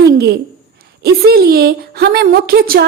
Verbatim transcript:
रहेंगे। इसीलिए हमें मुख्य चार